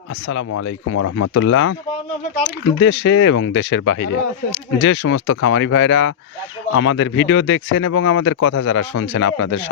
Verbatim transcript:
আসসালামু আলাইকুম রহমতুল্লাহ। দেশে এবং দেশের বাহিরে যে সমস্ত খামারি ভাইরা আমাদের ভিডিও দেখছেন এবং আমাদের কথা যারা শুনছেন, আপনাদের